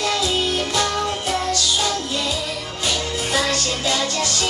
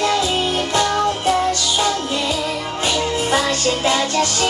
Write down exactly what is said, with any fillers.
背后的双眼，发现大家心